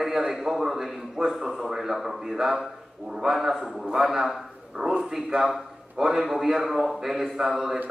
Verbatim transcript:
de cobro del impuesto sobre la propiedad urbana, suburbana, rústica, con el gobierno del estado de